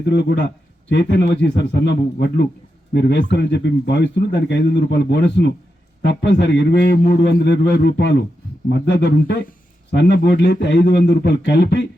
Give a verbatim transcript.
రైతులు కూడా చైతన్యం వచ్చి సార్ సన్న వడ్లు మీరు వేస్తారని చెప్పి భావిస్తున్నారు. దానికి ఐదు వందల రూపాయల బోనస్ను తప్పనిసరి ఇరవై మూడు వందల ఇరవై రూపాయలు మద్దతు ధర ఉంటే సన్న బోర్డులు అయితే ఐదు వందల రూపాయలు కలిపి